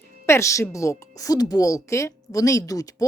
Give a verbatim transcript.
Перший блок – футболки, вони йдуть по